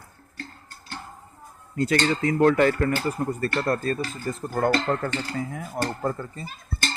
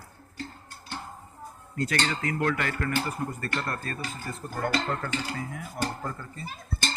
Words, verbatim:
नीचे के जो तीन बोल्ट टाइट करने होते हैं उसमें कुछ दिक्कत आती है तो सीधे इसको थोड़ा ऊपर कर सकते हैं और ऊपर करके